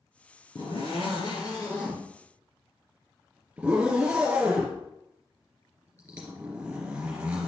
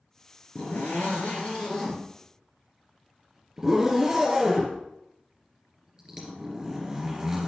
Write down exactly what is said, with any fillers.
(no speech)